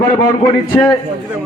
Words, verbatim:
বরণ করে নিচ্ছে।